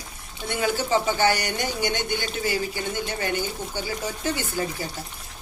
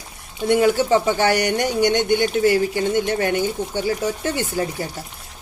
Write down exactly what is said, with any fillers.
നിങ്ങൾക്ക് പപ്പക്കായേനെ ഇങ്ങനെ ഇതിലിട്ട് വേവിക്കണമെന്നില്ല, വേണമെങ്കിൽ കുക്കറിലിട്ട് ഒറ്റ വിസിലടിക്കട്ടെ.